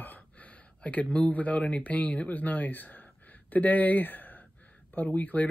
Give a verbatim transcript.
I could move without any pain. It was nice. Today, about a week later,